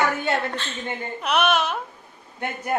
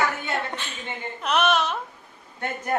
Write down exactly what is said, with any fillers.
അറിയാം അവന്റെ സിഗ്നല്.